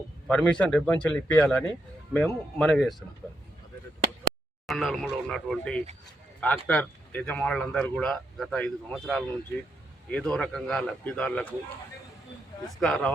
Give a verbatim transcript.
Permission రేపంచెల్లి ఇప్పియాలని మేము మనవి చేస్తున్నాం. మండలంలో ఉన్నటువంటి ట్రాక్టర్ యజమానులందరూ కూడా గత ఐదు సంవత్సరాల నుంచి ఏదో రకంగా లబ్ధిదారులకు ఇసుక